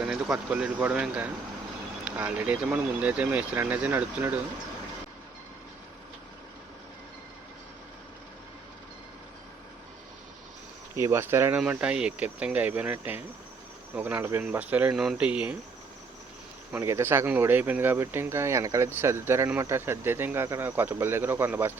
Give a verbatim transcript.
అనేది కొత్త పళ్ళు వెళ్ళిపోవడమే. ఇంకా ఆల్రెడీ అయితే మన ముందైతే మేస్త్రి అనేది నడుపుతున్నాడు. ఈ బస్తాలన్నమాట ఎక్కితే ఇంకా అయిపోయినట్టే. ఒక నలభై ఎనిమిది బస్తాలు ఎన్నో ఉంటాయి. మనకైతే సగం లోడ్ అయిపోయింది కాబట్టి ఇంకా వెనకాలైతే సర్దుతారనమాట. సర్ది అయితే ఇంకా అక్కడ కొత్త పళ్ళు దగ్గర ఒక వంద బస్తాలు